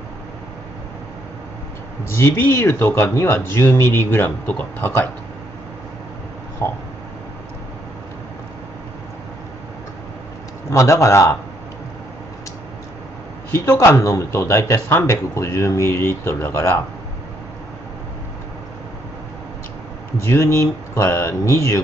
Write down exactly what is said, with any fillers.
地ビールとかには じゅうミリグラム とか高いと。はあ。まあだから、いち缶飲むとだいたい さんびゃくごじゅうミリリットル だから、じゅうにからにじゅう